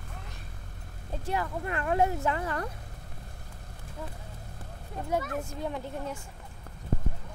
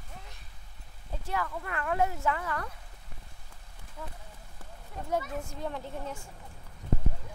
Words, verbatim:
এতিয়া অকমান আগলৈ যাওঁ যাওঁ এইবিলাক জেচিবিয়ে মাটি খানি আছে